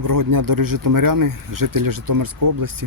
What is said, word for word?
Доброго дня, дорогі житомиряни, жителі Житомирської області.